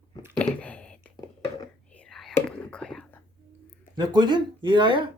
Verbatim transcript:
Evet. Hira'ya bunu koyalım. Ne koydun Hira'ya?